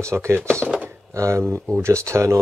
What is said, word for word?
sockets um, will just turn on